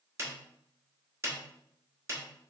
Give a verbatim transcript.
(no speech)